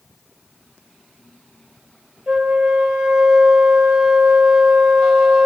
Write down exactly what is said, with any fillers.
(no speech)